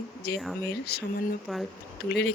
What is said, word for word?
যে আমের সামান্য পাল্প তুলে রেখে